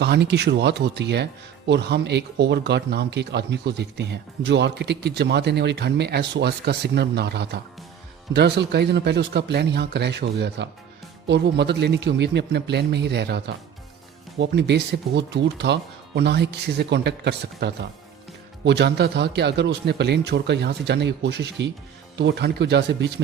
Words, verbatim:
कहानी की शुरुआत होती है और हम एक ओवरगार्ड नाम के एक आदमी को देखते हैं जो आर्कटिक की जमा देने वाली ठंड में एस ओ एस का सिग्नल बना रहा था। दरअसल कई दिनों पहले उसका प्लेन यहाँ क्रैश हो गया था और वो मदद लेने की उम्मीद में अपने प्लेन में ही रह रहा था। वो अपनी बेस से बहुत दूर था और ना ही किसी से कॉन्टैक्ट कर सकता था। वो जानता था कि अगर उसने प्लेन छोड़कर यहाँ से जाने की कोशिश की तो वो ठंड की वजह से बीच में